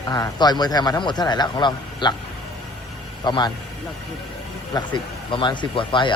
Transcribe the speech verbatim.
อ่าต่อยมวยไทยมาทั้งหมดเท่าไหร่แล้วของเราหลักประมาณหลักสิบหลักสิบประมาณสิบกว่าไฟล์